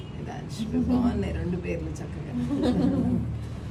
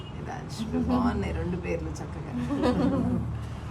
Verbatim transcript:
బాగున్నాయి రెండు పేర్లు చక్కగా.